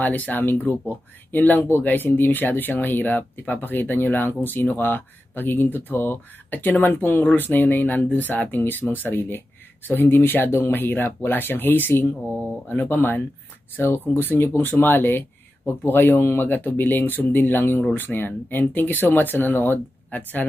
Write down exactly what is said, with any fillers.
alis sa aming grupo. Yun lang po guys, hindi masyado siyang mahirap. Ipapakita nyo lang kung sino ka, pagiging totoo. At yun naman pong rules na yun ay nandun sa ating mismong sarili. So hindi masyadong mahirap, wala siyang hazing o ano pa man. So kung gusto nyo pong sumali, wag po kayong mag-atubiling, sundin lang yung rules na yan. And thank you so much sa nanood at sana